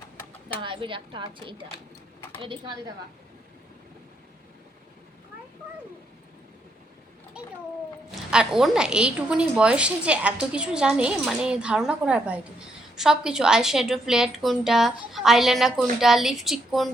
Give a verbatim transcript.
দাঁড়া, এবার একটা আছে এটা, এবার দেখি আমাদের দেখা আর ওর না এইটুকুনি বয়সে যে এত কিছু জানে মানে ধারণা করার বাইরে। সব কিছু, আই শ্যাডো প্লেট কোনটা, আইলাইনার কোনটা, লিপস্টিক কোনটা,